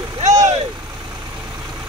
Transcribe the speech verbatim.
Hey!